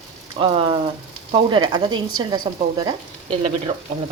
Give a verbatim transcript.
பவுடரை, அதாவது இன்ஸ்டன்ட் ரசம் பவுடரை இதில் விடுறோம். அவ்வளோதான்.